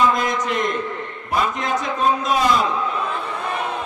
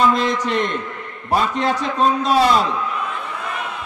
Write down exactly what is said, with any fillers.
হয়েছে, বাকি আছে কোন দল?